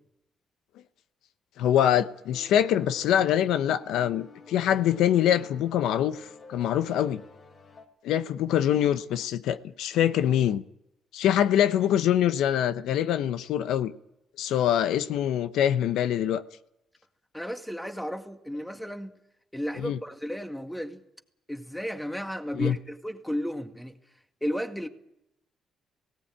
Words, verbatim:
هو مش فاكر بس لأ غالبًا لأ، آمم، في حد تاني لعب في بوكا معروف، كان معروف أوي، لعب في بوكا جونيورز بس ت مش فاكر مين، بس في حد لعب في بوكا جونيورز أنا غالبًا مشهور أوي، بس هو اسمه تايه من بالي دلوقتي. أنا بس اللي عايز أعرفه إن مثلًا اللعيبة إمم. البرازيلية الموجودة دي، إزاي يا جماعة ما إمم. بيحترفوش كلّهم؟ يعني الواد ال